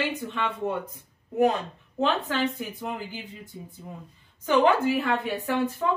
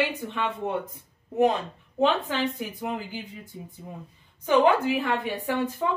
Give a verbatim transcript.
going to have what? one. one times twenty-one will give you twenty-one. So what do we have here? seventy-four